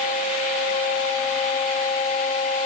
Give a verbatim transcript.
(no speech)